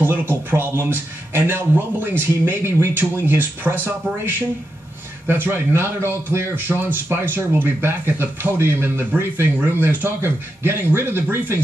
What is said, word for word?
political problems, and now rumblings he may be retooling his press operation? That's right. Not at all clear if Sean Spicer will be back at the podium in the briefing room. There's talk of getting rid of the briefing